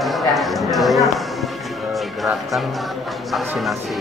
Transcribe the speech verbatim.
Itu uh, gerakan vaksinasi.